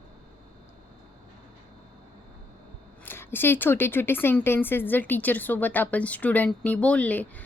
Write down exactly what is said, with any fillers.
असे छोटे-छोटे सेंटेन्सेस जर टीचरसोबत आपण स्टुडंटनी बोलले,